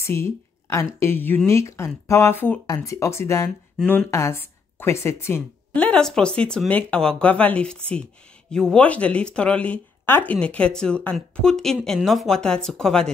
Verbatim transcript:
C, and a unique and powerful antioxidant known as quercetin. Let us proceed to make our guava leaf tea. You wash the leaf thoroughly, add in a kettle and put in enough water to cover the